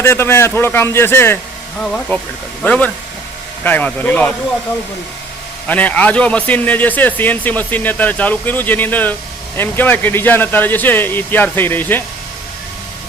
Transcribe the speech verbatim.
તમે થોડો કામ જે છે કોપરેટ કરજો બરોબર, કાંઈ વાંધો નહીં. લો અને આ જો મશીનને જે છે સીએનસી મશીનને અત્યારે ચાલુ કર્યું, જેની અંદર એમ કહેવાય કે ડિઝાઇન અત્યારે જે છે એ તૈયાર થઈ રહી છે.